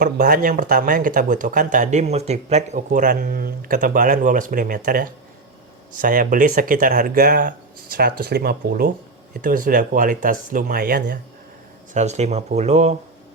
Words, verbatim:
bahan yang pertama yang kita butuhkan tadi multiplex ukuran ketebalan dua belas milimeter ya. Saya beli sekitar harga seratus lima puluh, itu sudah kualitas lumayan ya. seratus lima puluh